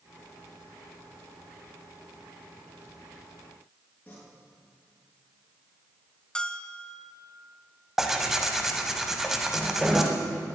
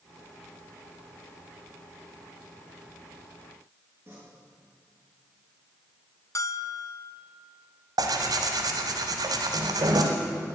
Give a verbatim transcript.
(no speech)